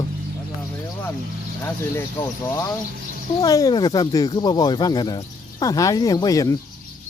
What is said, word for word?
วันว่าพยาบาลหาซื้อเลขเก้าสองโอ้ยมันก็ซ้ำถือคือบ่บ่อยฟังกันเด้อมาหานี่ยังไม่เห็น